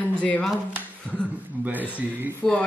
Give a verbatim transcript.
Piangeva. Beh, sì. Fuori.